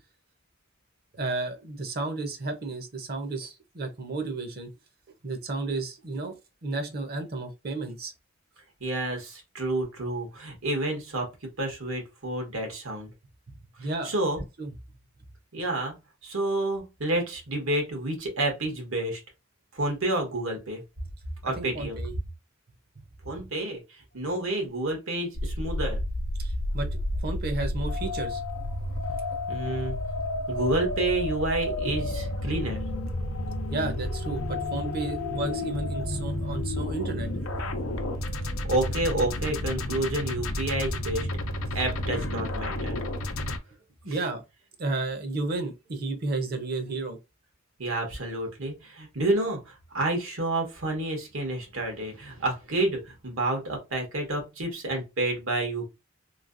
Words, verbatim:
Uh, the sound is happiness. The sound is like motivation. The sound is, you know, national anthem of payments. Yes, true, true. Even shopkeepers wait for that sound. Yeah, So, that's true. yeah, so let's debate which app is best. Phone Pay or Google Pay I or think Phone Paytm. Pay, Phone Pay? No way, Google Pay is smoother. but Phone Pay has more features. Mm, Google Pay U I is cleaner. Yeah, that's true. But Phone Pay works even in so on so internet. Okay, okay, conclusion U P I is best. App does not matter. Yeah, uh, you win. U P I is the real hero. Yeah, absolutely. Do you know, I saw a funny skin yesterday. A kid bought a packet of chips and paid by U P I.